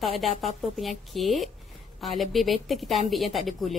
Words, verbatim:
tak ada apa-apa penyakit, uh, lebih better kita ambil yang tak ada gula.